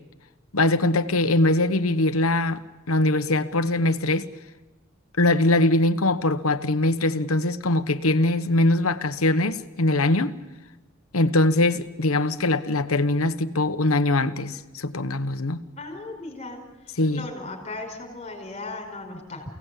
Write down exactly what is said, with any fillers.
Haz de cuenta que en vez de dividir la, la universidad por semestres, lo- la dividen como por cuatrimestres, entonces como que tienes menos vacaciones en el año, entonces digamos que la, la terminas tipo un año antes, supongamos, ¿no? Ah, mira. No, Sí, no, acá esa modalidad no, no está.